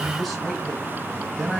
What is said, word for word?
Just right there. Then I